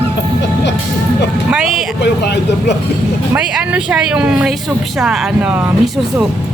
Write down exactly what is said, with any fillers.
May, may ano siya, yung may soup siya, ano, miso soup.